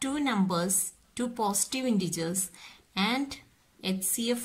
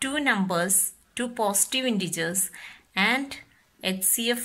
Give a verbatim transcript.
two numbers, two positive integers, and H C F